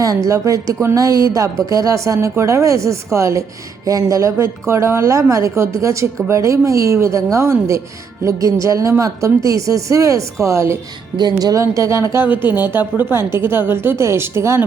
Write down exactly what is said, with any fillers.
ఎండలో పెట్టుకున్న ఈ దబ్బకాయ రసాన్ని కూడా వేసేసుకోవాలి. ఎండలో పెట్టుకోవడం వల్ల మరి కొద్దిగా చిక్కుబడి ఈ విధంగా ఉంది. గింజల్ని మొత్తం తీసేసి వేసుకోవాలి. గింజలు ఉంటే కనుక అవి తినేటప్పుడు పంటికి తగులుతూ టేస్ట్గా